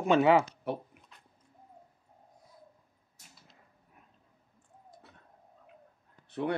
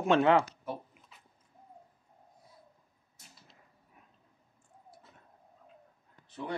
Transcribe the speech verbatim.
Hút mình phải không? Hút. Xuống đi.